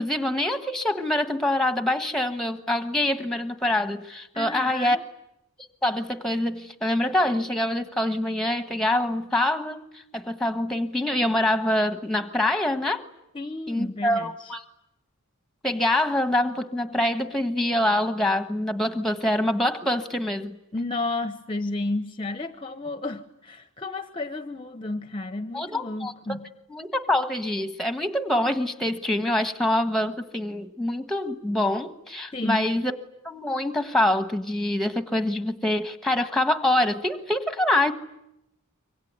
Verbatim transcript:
Inclusive, eu nem assisti a primeira temporada baixando, eu aluguei a primeira temporada. Eu, ai, é, Uhum. sabe essa coisa. Eu lembro até hoje, eu chegava na escola de manhã e pegava, almoçava, aí passava um tempinho e eu morava na praia, né? Sim, verdade. Pegava, andava um pouquinho na praia e depois ia lá alugar na Blockbuster. Era uma Blockbuster mesmo. Nossa, gente, olha como, como as coisas mudam, cara. É muito Muda louco. muito. Eu sinto muita falta disso. É muito bom a gente ter streaming. Eu acho que é um avanço, assim, muito bom. Sim. Mas eu sinto muita falta de, dessa coisa de você... Cara, eu ficava horas, sem, sem sacanagem.